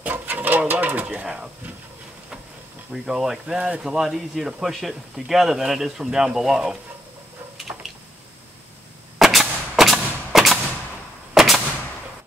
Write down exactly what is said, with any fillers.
the more leverage you have. If we go like that, it's a lot easier to push it together than it is from down below.